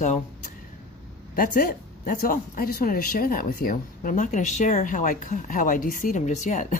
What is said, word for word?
So that's it. That's all. I just wanted to share that with you. But I'm not going to share how I how I de-seed them just yet.